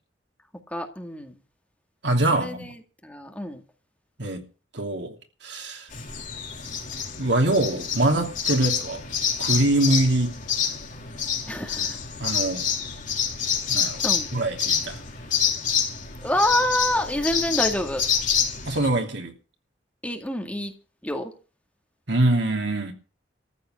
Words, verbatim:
他、うん。あ、じゃそれであ、言ったら、うん。えーっと、和洋混ざってるやつは、クリーム入り、あの、なんやろ、うん。どら焼きみたいうわー、い全然大丈夫。な。それはいける。いい、うん、いいよ。うーん。